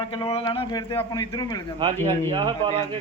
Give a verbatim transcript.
Kilo ਵਾਲਾ ਲੈਣਾ ਫਿਰ ਤੇ ਆਪਾਂ ਨੂੰ ਇਧਰੋਂ ਮਿਲ ਜਾਂਦਾ। ਹਾਂਜੀ ਹਾਂਜੀ ਆਹ ਪਾ ਲਾਂਗੇ